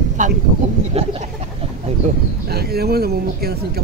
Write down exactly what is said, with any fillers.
Sabi ko kung yan. Ayaw mo, namumukya na singkam.